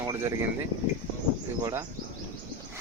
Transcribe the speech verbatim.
కూడా జరిగింది. ఇది కూడా